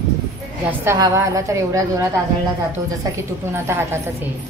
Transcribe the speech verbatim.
जास्त हवा आला तर एवढ्या जोरात आदळला जातो जसा की तुटून आता हातातच येईल.